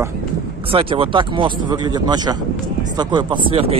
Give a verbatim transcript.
Кстати, вот так мост выглядит ночью с такой подсветкой.